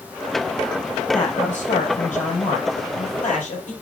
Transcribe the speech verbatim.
That on start from John Mark, a flash of